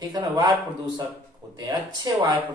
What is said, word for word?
ठीक है ना, वायु प्रदूषक होते हैं, अच्छे वायु